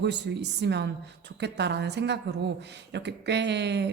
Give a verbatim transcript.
볼 수 있으면 좋겠다라는 생각으로 이렇게 꽤